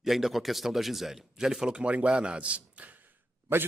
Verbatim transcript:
e ainda com a questão da Gisele. Gisele falou que mora em Guaianazes. Mas de